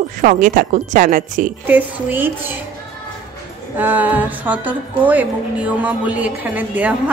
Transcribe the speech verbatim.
সঙ্গে থাকুন জানাচ্ছি। সুইচ, সতর্ক এবং নিয়মাবলী এখানে দেওয়া হয়।